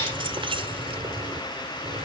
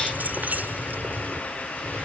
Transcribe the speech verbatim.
(no speech)